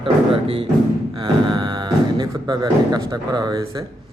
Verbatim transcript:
আর কি নিখুঁতভাবে আর কি কাজটা করা হয়েছে।